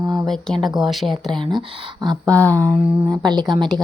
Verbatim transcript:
വയ്ക്കേണ്ട ഘോഷയാത്രയാണ്. അപ്പം പള്ളി കമ്മിറ്റി